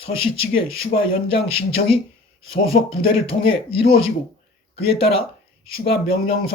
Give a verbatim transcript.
서씨 측의 휴가 연장 신청이 소속 부대를 통해 이루어지고 그에 따라 휴가 명령서